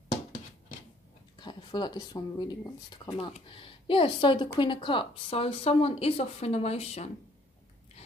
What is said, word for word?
Okay, I feel like this one really wants to come up. Yeah, so the Queen of Cups. So someone is offering emotion.